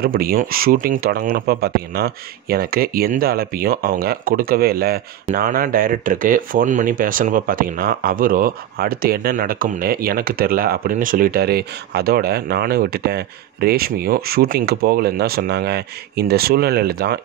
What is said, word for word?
மறுபடியும் ஷூட்டிங் தொடங்கினப்போ பார்த்தீங்கன்னா எனக்கு எந்த அழைப்பையும் அவங்க கொடுக்கவே இல்லை. நானாக டைரக்டருக்கு ஃபோன் பண்ணி பேசினப்போ பார்த்தீங்கன்னா அவரோ அடுத்து என்ன நடக்கும்னு எனக்கு தெரில அப்படின்னு சொல்லிட்டாரு. அதோட நானும் விட்டுட்டேன். ரேஷ்மியும் ஷூட்டிங்க்கு போகலன்னு தான் சொன்னாங்க. இந்த சூழ்நிலையில் தான்